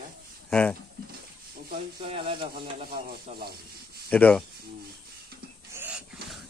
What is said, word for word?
হ্যাঁ এটা